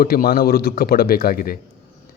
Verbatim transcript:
ಕೋಟಿ ಮಾನವರು ದುಃಖಪಡಬೇಕಾಗಿದೆ.